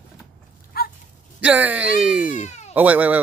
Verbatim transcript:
Yay! Oh, wait, wait, wait.